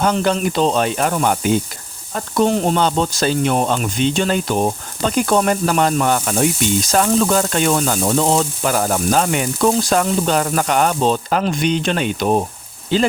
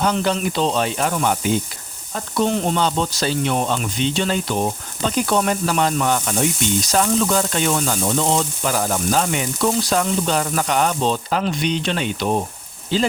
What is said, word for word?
hanggang ito ay aromatic. At kung umabot sa inyo ang video na ito, paki-comment naman mga Kanoypi saang lugar kayo nanonood para alam namin kung saang lugar nakaabot ang video na ito.